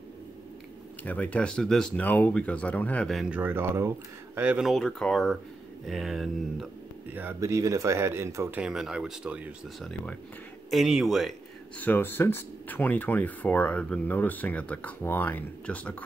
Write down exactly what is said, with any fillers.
Have I tested this? No, because I don't have Android Auto. I have an older car, and yeah, but even if I had infotainment, I would still use this anyway. Anyway, so since twenty twenty-four, I've been noticing a decline just across